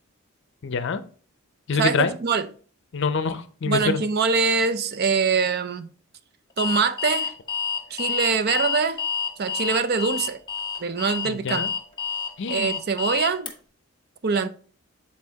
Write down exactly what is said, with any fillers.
¿Ya? ¿Y eso qué ¿Sabes qué es trae? chismol? No, no, no, ni me Bueno, el suena. chismol es eh, tomate, chile verde, o sea, chile verde dulce, del, no es del picante, ¿Ya? eh, cebolla, culantro.